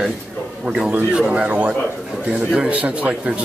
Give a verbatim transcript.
We're going to lose no matter what. At the end of it, in a sense, like there's